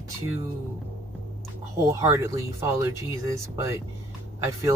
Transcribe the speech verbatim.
to wholeheartedly follow Jesus, but I feel